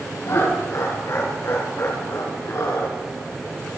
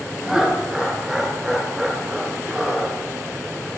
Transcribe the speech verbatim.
(no speech)